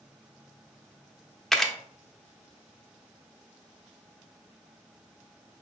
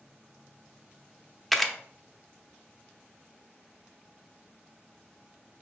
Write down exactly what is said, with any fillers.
(no speech)